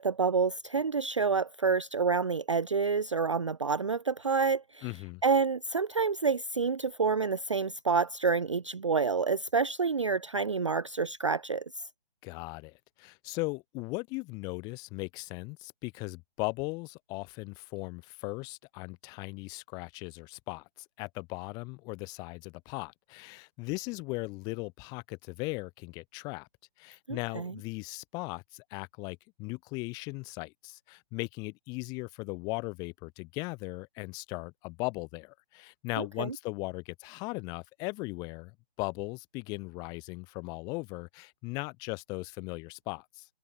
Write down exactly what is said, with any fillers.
The bubbles tend to show up first around the edges or on the bottom of the pot, Hmm. and sometimes they seem to form in the same spots during each boil, especially near tiny marks or scratches. Got it. So, what you've noticed makes sense because bubbles often form first on tiny scratches or spots at the bottom or the sides of the pot. This is where little pockets of air can get trapped. Now, Okay. these spots act like nucleation sites, making it easier for the water vapor to gather and start a bubble there. Now, Okay. once the water gets hot enough everywhere, bubbles begin rising from all over, not just those familiar spots.